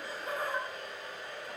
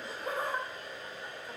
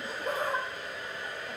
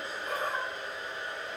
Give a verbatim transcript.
(no speech)